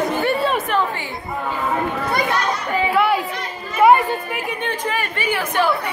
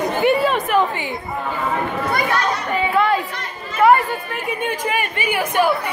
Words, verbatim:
Video selfie! Guys, guys, let's make a new trend, video selfie!